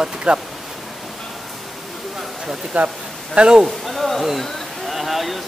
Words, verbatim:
Tikap. Tikap. Hello. Hello. Hey. Uh, how are you?